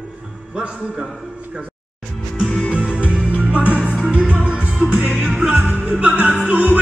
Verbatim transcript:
Ваш слуга сказал... Богатство не мало, вступление в брак, богатство